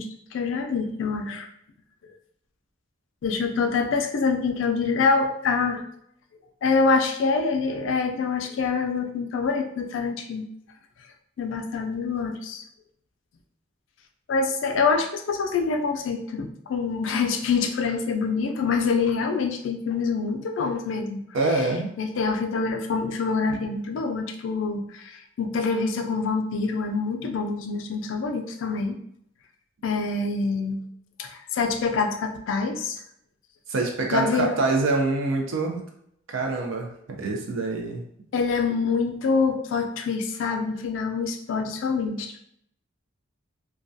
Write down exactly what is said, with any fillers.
Que eu já vi, eu acho. Deixa eu tô até pesquisando quem que é o diretor. É, o- ah, é, eu acho que é ele. É, então eu acho que é o meu filme favorito do Tarantino. É Bastardos Inglórios. Mas é, eu acho que as pessoas têm preconceito com o Brad Pitt por ele ser bonito, mas ele realmente tem filmes muito bons mesmo. É, Ele tem uma fitogra- fil- filmografia muito boa, tipo, Entrevista com o Vampiro é muito bom, um dos meus filmes favoritos também. É, Sete Pecados Capitais, Sete já Pecados viu? Capitais é um muito. Caramba, esse daí. Ele é muito plot twist, sabe? No final explode sua mente.